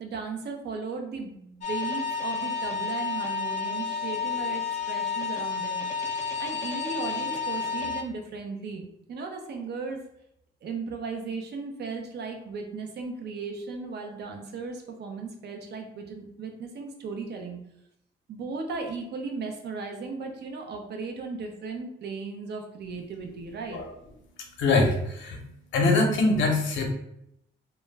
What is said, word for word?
The dancer followed the beats of the tabla and harmonium, shaping her expressions around them. And even the audience perceived them differently. You know, the singer's improvisation felt like witnessing creation, while dancers' performance felt like wit- witnessing storytelling. Both are equally mesmerizing, but you know, operate on different planes of creativity, right? Right. Another thing that shaped